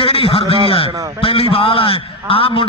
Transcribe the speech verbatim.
ਕਿਹੜੀ ਹਰਦੀ ਹੈ ਪਹਿਲੀ ਬਾਲ ਹੈ ਆ